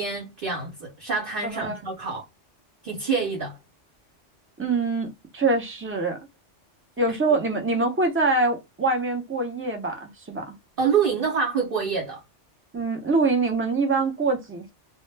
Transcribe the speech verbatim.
边这样子，沙滩上烧烤，挺惬意的。嗯，确实，有时候你们你们会在外面过夜吧，是吧？呃，露营的话会过夜的。嗯，露营你们一般过几